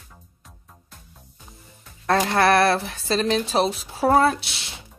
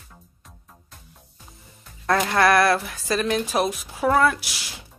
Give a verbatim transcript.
I have Cinnamon Toast Crunch.